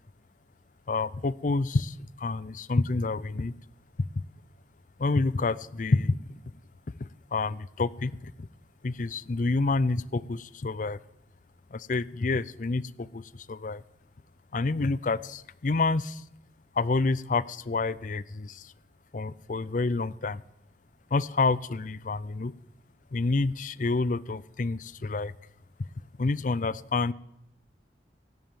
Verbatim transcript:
Uh, purpose and is something that we need. When we look at the um, the topic, which is do human needs purpose to survive? I said yes, we need purpose to survive. And if we look at humans, have always asked why they exist for for a very long time, not how to live. And you know, we need a whole lot of things to like. We need to understand.